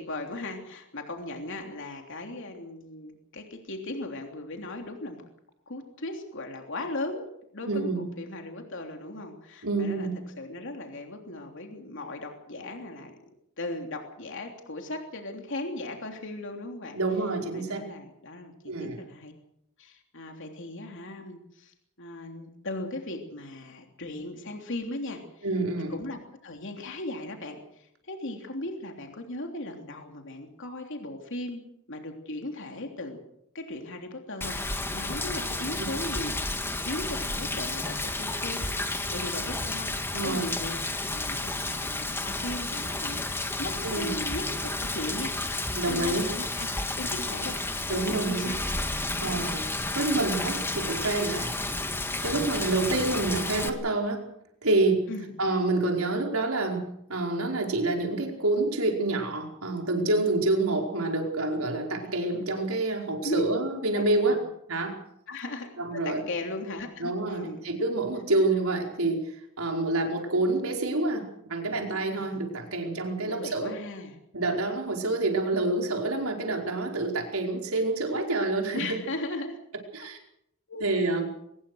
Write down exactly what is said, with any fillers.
Vời quá ha. Mà công nhận á là cái, a, cái cái chi tiết mà bạn vừa mới nói đúng là một cú twist, gọi là, quá lớn đối với cái bộ Ừm. phim Harry Potter luôn, đúng hông? Và nó là Ừm. thực sự nó rất là gây bất ngờ với mọi độc giả, hay là từ độc giả của sách cho đến khán giả coi phim luôn, đúng hông bạn? Đúng rồi, chính Phải xác. nói là đó là một chi tiết Ừm. rất là hay. À, vậy thì á hả, ờ, từ cái việc mà truyện sang phim á nha, Ừm, là ừm. cũng là một cái thời gian khá dài đó bạn. Thế thì không biết là bạn có nhớ cái lần đầu mà bạn coi cái bộ phim mà được chuyển thể từ cái truyện Harry Potter hay không? Bạn nhớ là yếu tố gì khiến cho bạn quyết định là xem phim? Tại vì bạn biết sao hông? Có nhiều người người ta lại, ờ, coi phim thì nó bị mất cái Ừm. nét của cái truyện á, cho Đồng nên là ý. người ta sẽ coi phim phức tạp á. Đúng Bạn rồi. thì sao? Ờ, với mình á thì thực ra là cái lúc mà lần đầu tiên mình Harry Potter á, thì, Ừm. ờ, mình còn nhớ lúc đó là, ờ, nó là chỉ là những cái cuốn truyện nhỏ, ờ, từng chương, từng chương một mà được, ờ, gọi là, tặng kèm trong cái hộp sữa Vinamilk á, đó. Xong Được tặng rồi kèm luôn hả? đúng rồi, thì cứ mỗi một chương như vậy thì, ờ, một là một cuốn bé xíu à, bằng cái bàn tay thôi, được tặng kèm trong cái Thú lốc vị quá sữa. ha. Đợt đó hồi xưa thì đâu lười uống sữa lắm, mà cái đợt đó tự tặng kèm siêng uống sữa quá trời luôn. Thì, ờ